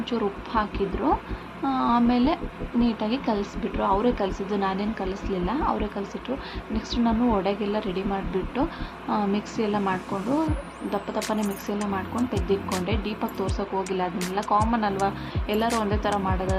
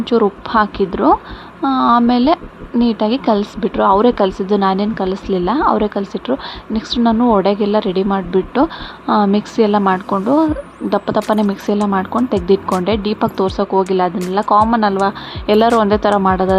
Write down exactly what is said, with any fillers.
ಚೂರು ಉಪ್ಪು ಹಾಕಿದ್ರು. ಆಮೇಲೆ ನೀಟಾಗಿ ಕಲಿಸ್ಬಿಟ್ರು. ಅವರೇ ಕಲಿಸಿದ್ದು, ನಾನೇನು ಕಲಿಸ್ಲಿಲ್ಲ, ಅವರೇ ಕಲಿಸಿಟ್ರು. ನೆಕ್ಸ್ಟ್ ನಾನು ವಡೆಗೆಲ್ಲ ರೆಡಿ ಮಾಡಿಬಿಟ್ಟು ಮಿಕ್ಸಿ ಎಲ್ಲ ಮಾಡಿಕೊಂಡು ದಪ್ಪ ದಪ್ಪನೇ ಮಿಕ್ಸಿ ಎಲ್ಲ ಮಾಡ್ಕೊಂಡು ತೆಗೆದಿಟ್ಕೊಂಡೆ. ಡೀಪಾಗಿ ತೋರ್ಸೋಕೆ ಹೋಗಿಲ್ಲ, ಅದನ್ನೆಲ್ಲ ಕಾಮನ್ ಅಲ್ವಾ, ಎಲ್ಲರೂ ಒಂದೇ ಥರ ಮಾಡೋದು